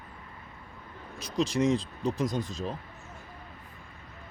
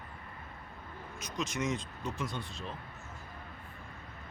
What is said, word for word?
축구 지능이 높은 선수죠.